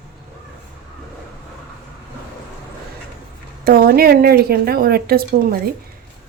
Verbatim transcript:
തോനെ എണ്ണ ഒഴിക്കേണ്ട, ഒരൊറ്റ സ്പൂൺ മതി.